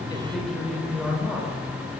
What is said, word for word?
is pictured in your mind.